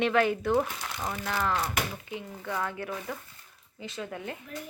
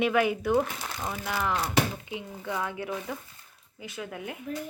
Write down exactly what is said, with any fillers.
ನೀವ ಇದು ಅವನ್ನ ಬುಕ್ಕಿಂಗ್ ಆಗಿರೋದು ಮೀಶೋದಲ್ಲಿ.